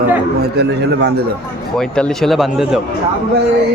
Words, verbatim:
পঁয়তাল্লিশ হলে বাঁধে দাও পঁয়তাল্লিশ হলে বাঁধে দাও